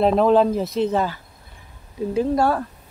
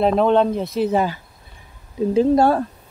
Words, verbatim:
Là nấu lên giờ xí ra đừng đứng đó.